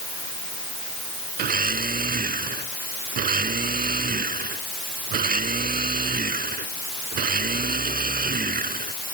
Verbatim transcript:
(no speech)